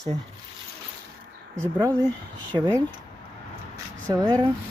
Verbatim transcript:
Зібрали щавель, селера.